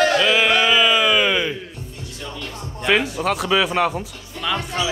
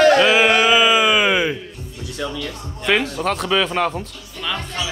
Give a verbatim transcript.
Hey! Finn, wat gaat er gebeuren vanavond? Vanavond gaan we